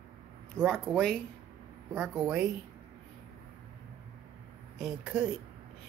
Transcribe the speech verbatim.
Rockaway, Rockaway, and cut.